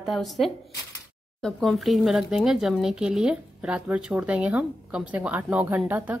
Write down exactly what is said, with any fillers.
है उससे। सबको हम फ्रिज में रख देंगे जमने के लिए, रात भर छोड़ देंगे हम कम से कम आठ नौ घंटा तक।